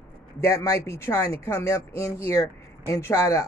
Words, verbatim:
that might be trying to come up in here and try to